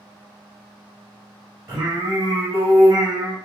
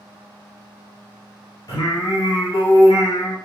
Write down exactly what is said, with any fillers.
Hmm.